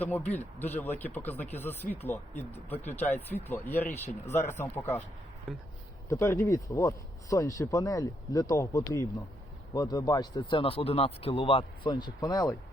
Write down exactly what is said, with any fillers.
Автомобіль, дуже великі показники за світло і виключає світло, є рішення. Зараз я вам покажу. Тепер дивіться, от сонячні панелі, для того потрібно. От ви бачите, це у нас одинадцять кіловат сонячних панелей.